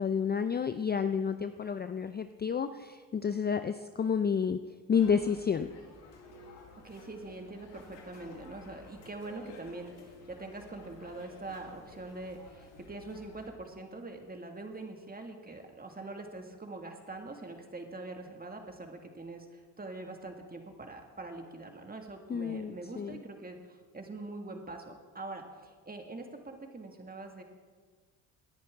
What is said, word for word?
de un año y al mismo tiempo lograr mi objetivo. Entonces es como mi, mi indecisión. Ok, sí, sí, entiendo perfectamente, ¿no? O sea, y qué bueno que también ya tengas contemplado esta opción de que tienes un cincuenta por ciento de, de la deuda inicial y que, o sea, no la estés como gastando, sino que esté ahí todavía reservada a pesar de que tienes todavía bastante tiempo para, para liquidarla, ¿no? Eso me, me gusta, sí. Y creo que es un muy buen paso. Ahora, eh, en esta parte que mencionabas de